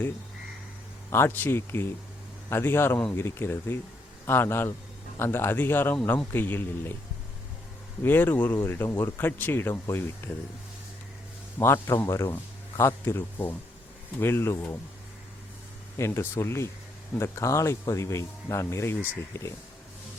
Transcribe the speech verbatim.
ஆட்சிக்கு அதிகாரமும் இருக்கிறது. ஆனால் அந்த அதிகாரம் நம் கையில் இல்லை, வேறு ஒருவரிடம், ஒரு கட்சியிடம் போய்விட்டது. மாற்றம் வரும், காத்திருப்போம், வெல்லுவோம் என்று சொல்லி இந்த காலை பதிவை நான் நிறைவு செய்கிறேன்.